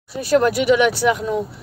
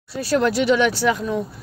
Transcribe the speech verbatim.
אחרי שבג'ודו לא הצלחנו